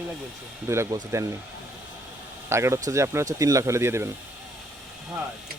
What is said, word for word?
দুই লাখ বলছে, দেননি। টার্গেট হচ্ছে যে আপনার হচ্ছে তিন লাখ হলে দিয়ে দেবেন।